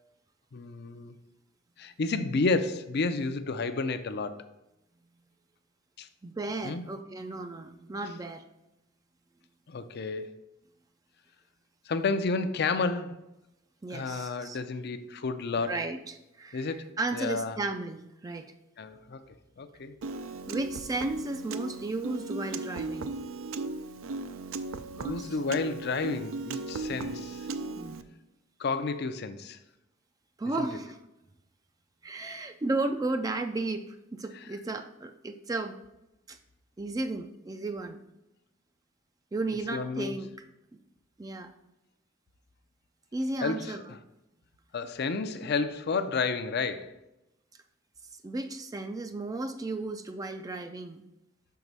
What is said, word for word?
Hmm. Is it bears? Bears used to hibernate a lot. Bear. Hmm? Okay, no, no, no, not bear. Okay. Sometimes even camel uh, Yes. doesn't eat food a lot. Right. Is it? Answer is Yeah. camel. Right. Yeah. Okay. Okay. Which sense is most used while driving? Used while driving. Which sense? Cognitive sense, isn't it? Oh, don't go that deep. It's a, it's a, it's a easy thing, easy one. You need Easy not one means think. Yeah, easy helps. answer. A sense helps for driving, right? S- Which sense is most used while driving?